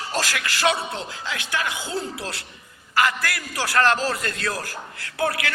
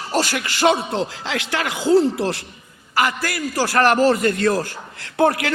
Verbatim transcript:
Os exhorto a estar juntos, atentos a la voz de Dios, porque